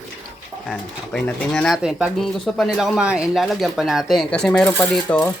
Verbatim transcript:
Ayan, okay na, tingnan natin. Pag gusto pa nila kumain, lalagyan pa natin. Kasi mayroon pa dito